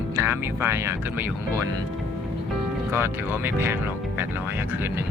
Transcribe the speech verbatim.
น้ำมีไฟอ่ะขึ้นมาอยู่ข้างบนก็ถือว่าไม่แพงหรอกแปดร้อยอ่ะคืนหนึ่ง